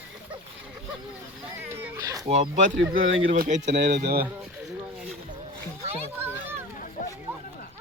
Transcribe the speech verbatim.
ಒಬ್ಬ ತ್ರಿಬ್ರು ನಂಗಿರ್ಬೇಕಾಯ್ತು ಚೆನ್ನಾಗಿರೋದು.